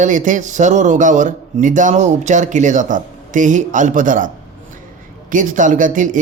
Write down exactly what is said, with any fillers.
येथे सर्व रोगावर निदान व उपचार केले जातात, तेही अल्प दरात. केज तालुक्यातील